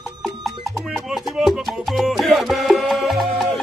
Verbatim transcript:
Umu ibo ti bo kokoko.